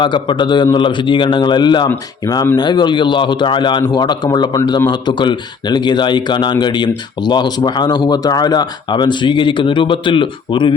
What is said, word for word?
പ്പെട്ടത് എന്നുള്ള വിശദീകരണങ്ങളെല്ലാം ഇമാം നവവി റളിയല്ലാഹു തആല അൻഹു അടക്കമുള്ള പണ്ഡിത മഹത്തുക്കൾ നൽകിയതായി കാണാൻ കഴിയും. അല്ലാഹു സുബ്ഹാനഹു വ തആല അവൻ സ്വീകരിക്കുന്ന രൂപത്തിൽ ഒരു